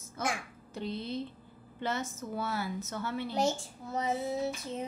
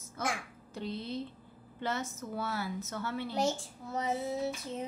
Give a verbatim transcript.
Oh, three plus one. So how many? Wait, one, two.